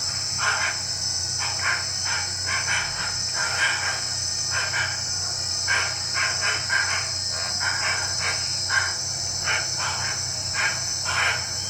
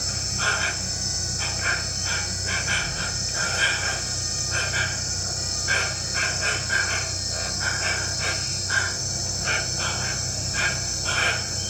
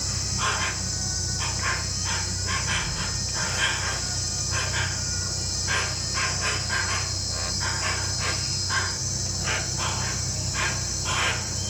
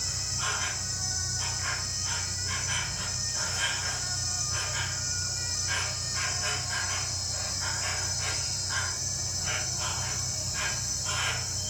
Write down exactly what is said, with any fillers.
(no speech)